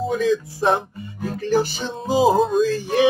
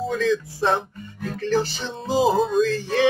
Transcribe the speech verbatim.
улицам, и клёши новые